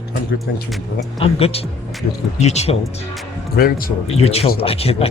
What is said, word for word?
I'm good, thank you. Brother. I'm good. Good, good. You chilled. Very chill. You very chilled. Chill. I can.